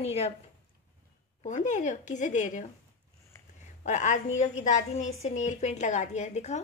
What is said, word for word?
Nirav phone दे रहे हो? किसे दे रहे हो? और आज नीरव की दादी ने इससे नेल पेंट लगा दिया है, दिखाओ।